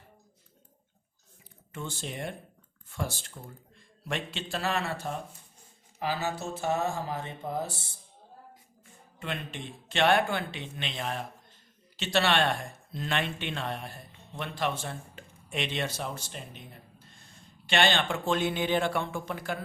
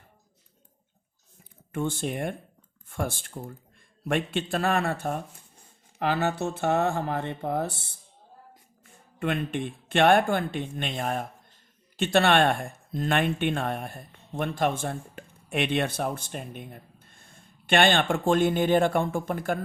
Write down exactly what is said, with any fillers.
To share first कोल। भाई कितना आना था? आना तो था हमारे पास ट्वेंटी। क्या है ट्वेंटी? नहीं आया। कितना आया है? नाइनटीन आया है। वन थाउजेंड एरियर्स आउटस्टैंडिंग है। क्या है यहाँ पर कोलिन एरियर अकाउंट ओपन करना